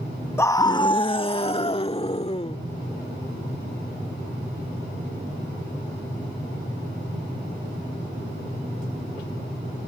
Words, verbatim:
(no speech)